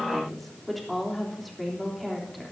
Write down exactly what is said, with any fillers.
which all have this rainbow character.